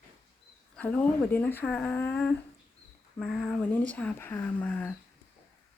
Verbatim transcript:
ฮัลโหลสวัสดีนะคะมาวันนี้นิชาพามา